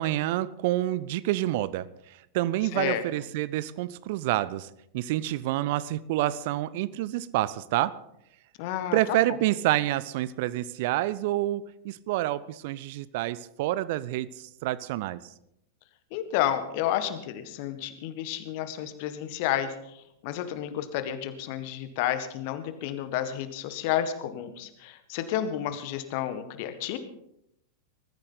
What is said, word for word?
Manhã com dicas de moda. Também vale Certo. oferecer descontos cruzados, incentivando a circulação entre os espaços, tá? Ah, tá Prefere bom. pensar em ações presenciais ou explorar opções digitais fora das redes tradicionais? Então, eu acho interessante investir em ações presenciais, mas eu também gostaria de opções digitais que não dependam das redes sociais comuns. Você tem alguma sugestão criativa?